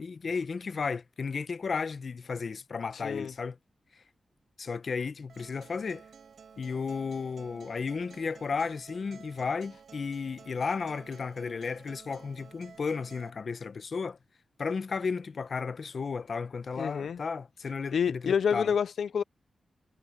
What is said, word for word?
E, e aí, quem que vai? Porque ninguém tem coragem de, de fazer isso pra matar ele, Sim. sabe? Só que aí, tipo, precisa fazer. E o... aí um cria coragem, assim, e vai. E, e lá na hora que ele tá na cadeira elétrica, eles colocam, tipo, um pano, assim, na cabeça da pessoa, pra não ficar vendo, tipo, a cara da pessoa, tal, enquanto ela Uhum. tá sendo ele- E, e eu já vi um eletrocutada. negócio que tem que colocar.